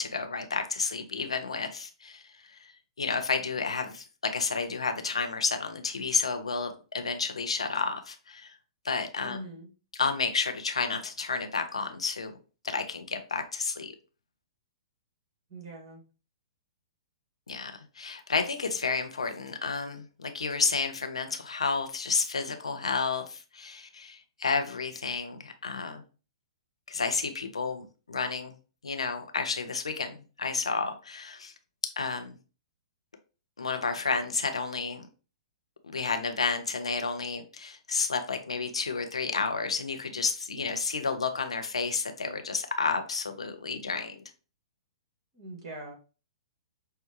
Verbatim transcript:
to go right back to sleep, even with, you know, if I do have, like I said, I do have the timer set on the T V, so it will eventually shut off. But um, Mhm. I'll make sure to try not to turn it back on so that I can get back to sleep. Yeah. Yeah. But I think it's very important. Um, like you were saying, for mental health, just physical health, everything. Um, because I see people running, you know, actually this weekend I saw um, one of our friends had only, we had an event and they had only slept like maybe two or three hours. And you could just, you know, see the look on their face that they were just absolutely drained. Yeah.